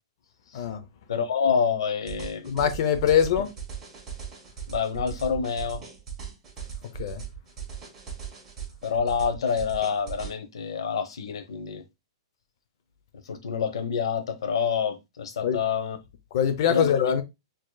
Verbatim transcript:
Ah. Però eh, Che macchina hai preso? beh, un Alfa Romeo, Ok. però l'altra era veramente alla fine, quindi per fortuna l'ho cambiata, però è Poi- stata Quella di prima una cos'era? bellissima.